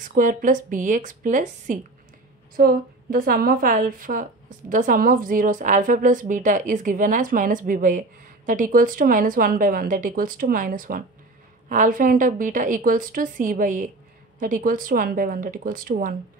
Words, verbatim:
square plus bx plus c. So the sum of alpha, the sum of zeros alpha plus beta is given as minus b by a, that equals to minus one by one, that equals to minus one. Alpha into beta equals to c by a, that equals to one by one, that equals to one.